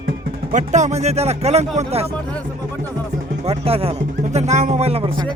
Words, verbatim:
बट्टा म्हणजे त्याला कलंक कोणता असतो? बट्टा झाला. तुमचं नाव मोबाईल नंबर सांगा.